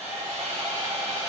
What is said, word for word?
(no speech)